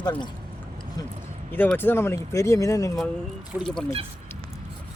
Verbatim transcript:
பாருங்க, இதை வச்சு தான் நம்ம இன்றைக்கி பெரிய மீனை பிடிக்க பண்ணது.